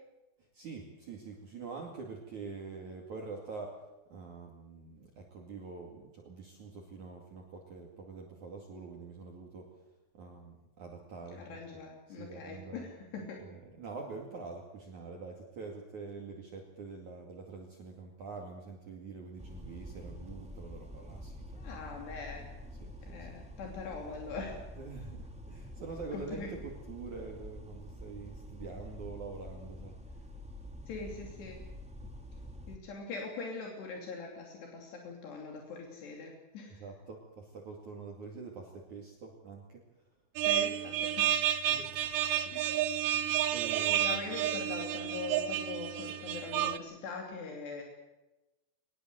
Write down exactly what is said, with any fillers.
Sì, sì, sì, cucino anche perché poi in realtà, ehm, ecco, vivo, cioè, ho vissuto fino, fino a qualche poco tempo fa da solo, quindi mi sono dovuto ehm, adattare un po'. Arrangiare, Sì, ok. arrangiare. Eh, no, vabbè, ho imparato a cucinare, dai, tutte, tutte le ricette della, della tradizione campana, mi sento di dire, quindi genovese, ragù, quella roba là, sì, Ah, beh, sì, sì, sì. eh, tanta roba allora. Eh, Sono, sai, quelle lente Compli- cotture eh, quando stai studiando o lavorando, sai. Sì, sì, sì. Diciamo che o quello oppure c'è la classica pasta col tonno da fuorisede. Esatto, pasta col tonno da fuorisede, pasta e pesto anche. Sì, assolutamente. Sì, sì. No, io mi E... ricordavo quando, quando, so- quando ero all'università che